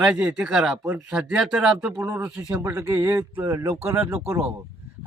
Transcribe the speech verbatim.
जे ते करा, पण सध्या तर आमचं पुनर्वसन शंभर टक्के हे लवकरात लवकर व्हावं.